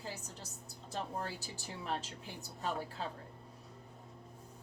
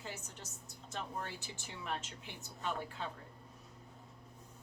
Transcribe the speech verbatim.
Okay, so just don't worry too, too much. Your paints will probably cover it.